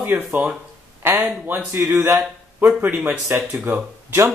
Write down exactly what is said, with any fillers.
your phone, and once you do that, we're pretty much set to go. Jump